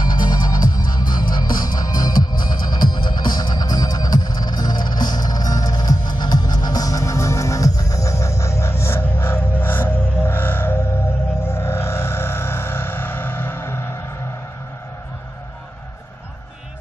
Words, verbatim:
(no speech)